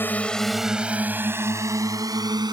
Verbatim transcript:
(no speech)